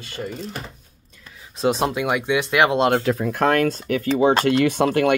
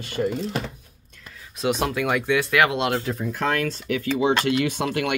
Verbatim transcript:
Show you. So something like this, they have a lot of different kinds. If you were to use something like